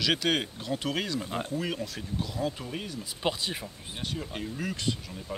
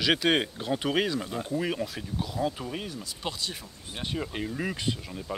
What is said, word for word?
G T, grand tourisme, donc ouais. oui, on fait du grand tourisme. Sportif en plus. Bien sûr, ouais. Et luxe, j'en ai parlé.